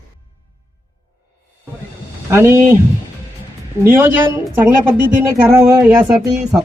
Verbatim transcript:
आणि नियोजन चांगल्या पद्धतीने करावं यासाठी